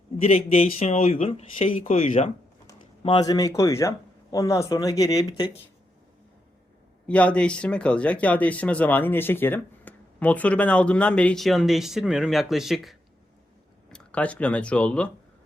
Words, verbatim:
direkt değişime uygun şeyi koyacağım. Malzemeyi koyacağım. Ondan sonra geriye bir tek yağ değiştirme kalacak. Yağ değiştirme zamanı yine çekerim. Motoru ben aldığımdan beri hiç yağını değiştirmiyorum. Yaklaşık kaç kilometre oldu?